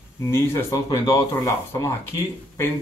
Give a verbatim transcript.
ni si estamos poniendo a otro lado, estamos aquí pendientes